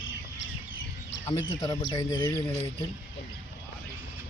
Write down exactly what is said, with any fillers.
அமைத்து தரப்பட்ட இந்த ரயில்வே நிலையத்தில்